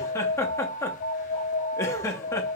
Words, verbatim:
(no speech)